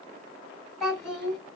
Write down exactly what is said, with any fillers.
Daddy